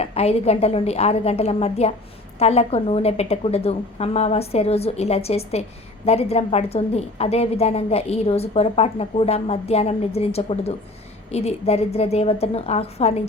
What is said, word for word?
ఐదు గంటల నుండి ఆరు గంటల మధ్య తలకు నూనె పెట్టకూడదు. అమావాస్య రోజు ఇలా చేస్తే దరిద్రం పడుతుంది. అదే విధానంగా ఈరోజు పొరపాటున కూడా మధ్యాహ్నం నిద్రించకూడదు. ఇది దరిద్ర దేవతను ఆహ్వానించే